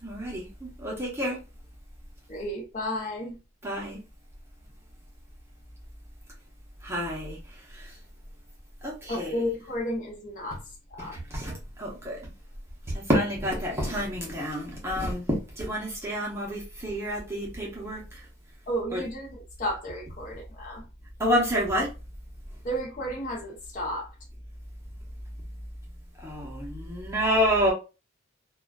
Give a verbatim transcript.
Alrighty. Well, take care. Great. Bye. Bye. Hi. Okay. Oh, the recording is not stopped. Oh, good. I finally got that timing down. Um, do you want to stay on while we figure out the paperwork? Oh, or... you didn't stop the recording, though. Oh, I'm sorry, what? The recording hasn't stopped. Oh, no.